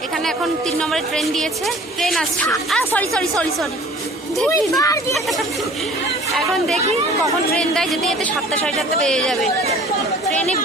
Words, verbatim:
এখানে এখন তিন নম্বরের ট্রেন দিয়েছে, ট্রেন আসছে। আহ সরি সরি সরি সরি এখন দেখি কখন ট্রেন দেয়, যদি এতে সাতটা সাড়ে সাতটা বেজে যাবে। ট্রেনে